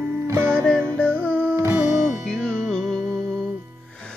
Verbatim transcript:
but I love you.